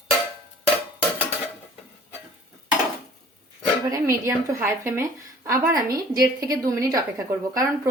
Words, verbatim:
এবারে medium to high ফ্লেমে আবার আমি দেড় থেকে দু মিনিট অপেক্ষা করব, কারণ